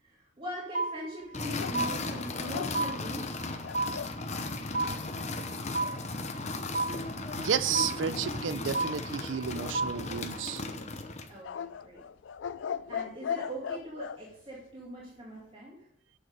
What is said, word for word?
Well, can friendship heal emotionally? Yes, friendship can definitely heal emotional wounds. Okay, great. And is it okay to accept too much from a friend?